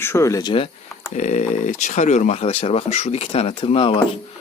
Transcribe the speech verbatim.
şöylece e, çıkarıyorum arkadaşlar. Bakın şurada iki tane tırnağı var.